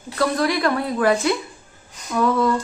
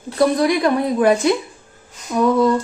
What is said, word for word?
कमजोरी का मग गुळाची? हो हो